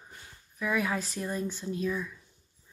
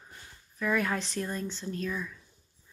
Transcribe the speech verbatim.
Very high ceilings in here.